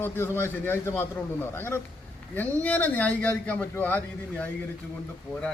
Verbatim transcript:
വ്യത്യാസമായ ശനിയാഴ്ച മാത്രമേ ഉള്ളൂ എന്ന് പറയാം. അങ്ങനെ എങ്ങനെ ന്യായീകരിക്കാൻ പറ്റുമോ ആ രീതി ന്യായീകരിച്ചുകൊണ്ട് പോരാ